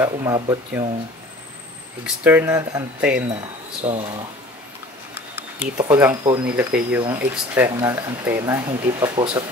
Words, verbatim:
umabot yung external antenna. So dito ko lang po nilagay yung external antenna, hindi pa po sa